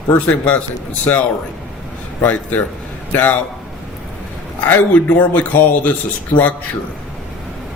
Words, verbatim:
First name, last name, and salary, right there. Now, I would normally call this a structure,